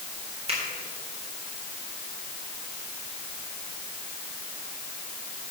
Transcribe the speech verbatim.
(no speech)